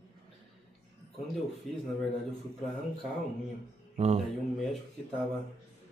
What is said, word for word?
Quando eu fiz, na verdade, eu fui pra arrancar a unha. Ah. E aí o médico que tava